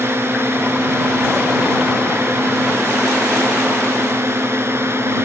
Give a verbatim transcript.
(no speech)